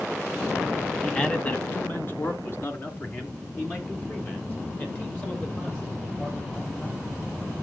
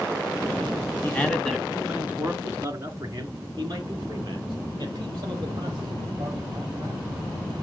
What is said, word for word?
He added that if two men's work was not enough for him, he might do three men's, and keep some of the costs of farming on-site.